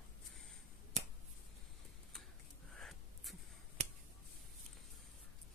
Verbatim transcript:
(no speech)